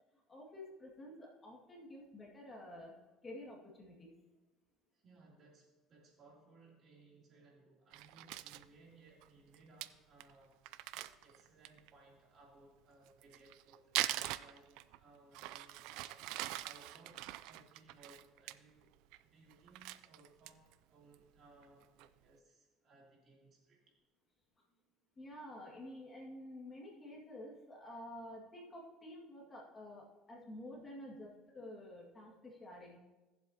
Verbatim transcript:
Office presence often gives better uh, career opportunities. Yeah, that's that's powerful inside and and you you made a, you made an uh, excellent point about uh, career growth. Uh, while uh, while I was uh, thinking about uh, do you do you think work from home uh, weakness uh, the team spirit? Yeah, in, in many cases, uh, think of teamwork uh, uh, as more than a just uh, task sharing.